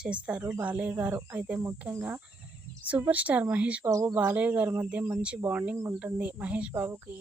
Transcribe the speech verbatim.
చేస్తారు బాలయ్య గారు. అయితే ముఖ్యంగా సూపర్ స్టార్ మహేష్ బాబు బాలయ్య గారి మధ్య మంచి బాండింగ్ ఉంటుంది. మహేష్ బాబుకి